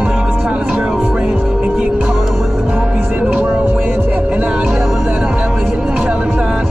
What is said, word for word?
Leave his college girlfriends and get caught up with the groupies in the whirlwind. And I never let him ever hit the telethon.